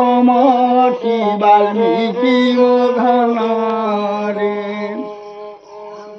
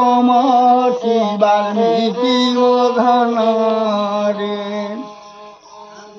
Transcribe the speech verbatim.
Moti Valmiki ওধানারে